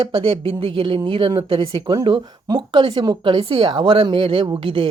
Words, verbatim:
ಪದೇ ಬಿಂದಿಗೆಯಲ್ಲಿ ನೀರನ್ನು ತರಿಸಿಕೊಂಡು ಮುಕ್ಕಳಿಸಿ ಮುಕ್ಕಳಿಸಿ ಅವರ ಮೇಲೆ ಉಗಿದೆ.